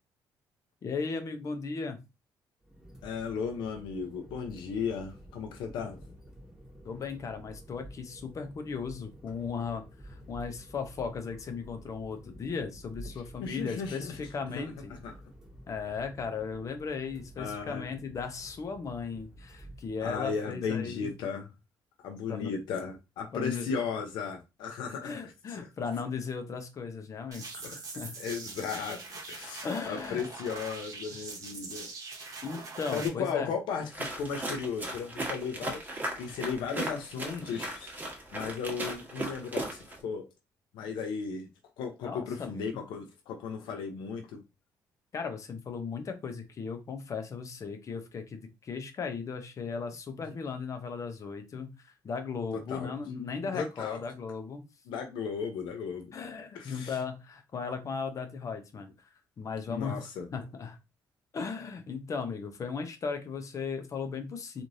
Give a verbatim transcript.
E aí, amigo, bom dia. Alô, meu amigo. Bom dia. Como que você tá? Tô bem, cara, mas tô aqui super curioso com uma, umas fofocas aí que você me encontrou um outro dia sobre sua família, especificamente. É, cara, eu lembrei Ah, especificamente da sua mãe, que ela ai, a fez aí, bendita, a para não, bonita, a pra não dizer, preciosa. para não dizer outras coisas, realmente. Exato. A preciosa, minha vida. Mas Então, em pois qual, é. qual parte que você ficou mais curioso? Eu falei vários, pincelei vários assuntos, mas eu não lembro qual que você ficou. Mas aí, qual, qual que eu Nossa, aprofundei, qual que eu, qual que eu não falei muito. cara, você me falou muita coisa que eu confesso a você que eu fiquei aqui de queixo caído. Eu achei ela super vilã de novela das oito, da Globo, Total. não, nem da Record, Total. da Globo, Da Globo, da Globo. junto a- com ela com a Odete Roitman. Mas vamos. Nossa. Então, amigo, foi uma história que você falou bem por cima.